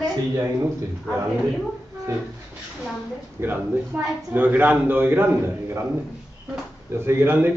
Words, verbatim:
Figlia inutile, grande. Sì. Grande. Grande. No es grande, es grande, es grande. Yo soy grande.